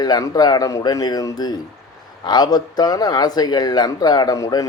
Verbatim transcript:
அன்றாடம் உடனிருந்து ஆபத்தான ஆசைகள் அன்றாடம் உடன்